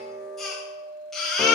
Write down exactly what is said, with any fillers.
(no speech)